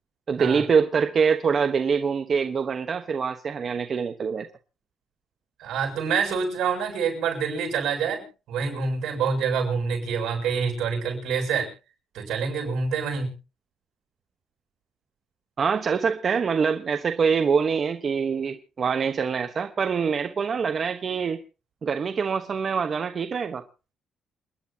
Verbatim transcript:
तो दिल्ली हाँ। पे उतर के थोड़ा दिल्ली घूम के एक दो घंटा फिर वहां से हरियाणा के लिए निकल गए थे। हाँ, तो मैं सोच रहा हूँ ना कि एक बार दिल्ली चला जाए। वहीं घूमते हैं, बहुत जगह घूमने की है, वहाँ कई हिस्टोरिकल प्लेस है। तो चलेंगे, घूमते हैं वहीं। हाँ चल सकते हैं, मतलब ऐसे कोई वो नहीं है कि वहां नहीं चलना है ऐसा, पर मेरे को ना लग रहा है कि गर्मी के मौसम में वहां जाना ठीक रहेगा।